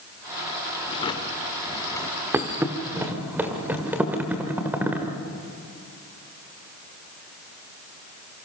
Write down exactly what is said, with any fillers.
(no speech)